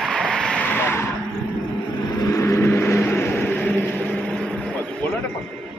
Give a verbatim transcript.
Maju bola ada pak?